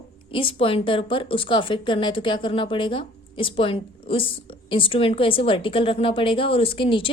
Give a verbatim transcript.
इस पॉइंटर पर उसका अफेक्ट करना है तो क्या करना पड़ेगा, इस पॉइंट उस इंस्ट्रूमेंट को ऐसे वर्टिकल रखना पड़ेगा और उसके नीचे